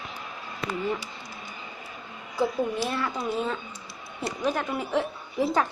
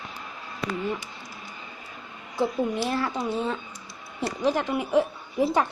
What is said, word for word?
อย่างเงี้ยกดปุ่มนี้นะฮะตรงนี้ฮะเห็นเว้นจากตรงนี้เอ้ยเว้นจาก